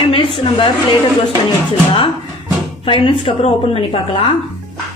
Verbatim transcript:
five minutes நம்ம பிளேட்டை close பண்ணி வச்சிடலாம். five minutes க்கு அப்புறம் ஓபன் பண்ணி பார்க்கலாம்.